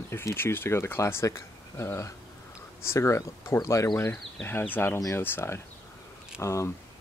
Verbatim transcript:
if you choose to go the classic uh, cigarette port lighter way, it has that on the other side. Um,